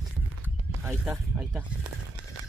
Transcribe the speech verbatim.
Ahí está, ahí está.